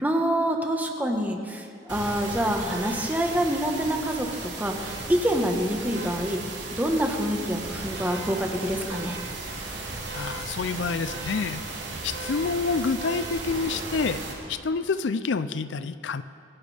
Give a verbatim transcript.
まあ、確かに。ああ、じゃあ話し合いが苦手な家族とか、意見が出にくい場合、どんな雰囲気や工夫が効果的ですかね。ああ、そういう場合ですね。質問を具体的にして、一人ずつ意見を聞いたり、